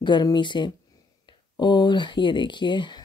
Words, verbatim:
गर्मी से। और ये देखिए